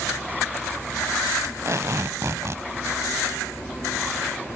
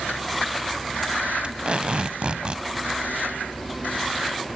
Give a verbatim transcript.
(no speech)